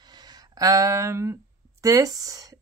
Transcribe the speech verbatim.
Um, this